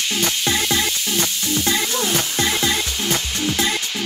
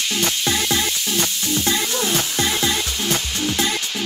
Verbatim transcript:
(no speech)